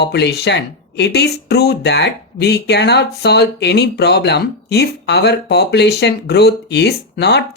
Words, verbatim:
population. It is true that we cannot solve any problem if our population growth is not